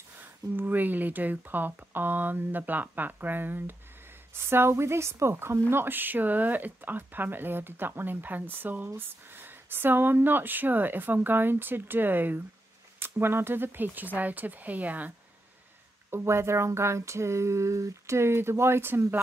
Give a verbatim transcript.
really do pop on the black background. So with this book, I'm not sure, it, apparently I did that one in pencils, so I'm not sure if I'm going to do, when I do the pictures out of here, whether I'm going to do the white and black